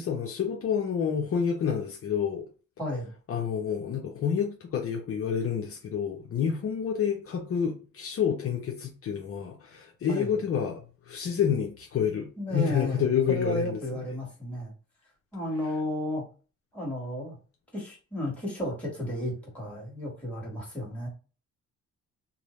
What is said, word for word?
実はあの仕事はあの翻訳なんですけど、はい。あの、なんか翻訳とかでよく言われるんですけど、日本語で書く起承転結っていうのは、英語ではい。は不自然に聞こえるねみたいなことをえ、よく言われるんそれはよですよね。く言われますね。あの、あの、起承うん起承転結でいいとかよく言われますよね。